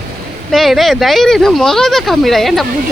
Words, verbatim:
டேய் டேய் தைரியம் முகத கம்மிடா ஏன்டா